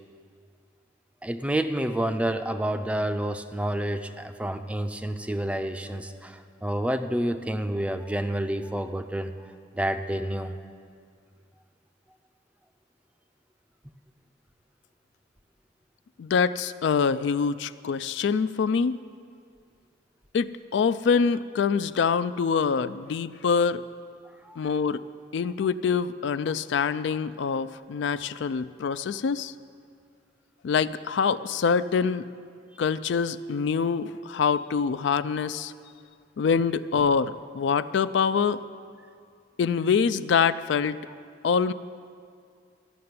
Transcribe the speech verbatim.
It made me wonder about the lost knowledge from ancient civilizations. Uh, what do you think we have genuinely forgotten that they knew? That's a huge question for me. It often comes down to a deeper, more intuitive understanding of natural processes, like how certain cultures knew how to harness wind or water power in ways that felt al-